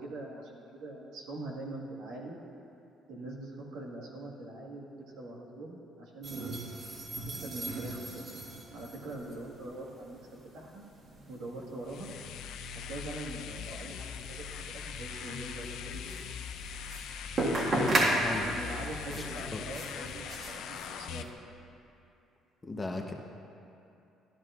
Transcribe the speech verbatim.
كده عشان كده أسهمها دايما في العالي. الناس بتفكر إن أسهمها في العالي وبتكسب على طول عشان بتكسب من الفراخ وكده. على فكرة أنا لو أنت دورت على المكسب بتاعها ودورت وراها هتلاقي فعلا إن لو أي حد بيتاجر في الفراخ هتلاقي مليون دولار كل اللي عايز يتاجر في العقارات هياخد العقارات. ده كده